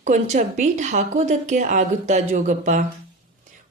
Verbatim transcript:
ಕೊಂಚ ಬೀಟ್ ಹಾಕೋದಕ್ಕೆ ಆಗುತ್ತಾ ಜೋಗಪ್ಪ?